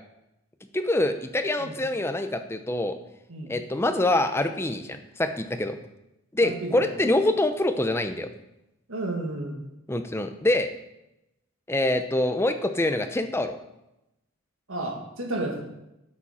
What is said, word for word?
結局、イタリアの強みは何かっていうと、えっと、まずはアルピーニじゃん。さっき言ったけど。で、これって両方ともプロトじゃないんだよ。うん。もちろん。で、えっと、もう一個強いのがチェンタウロ。ああ、チェンタウロ。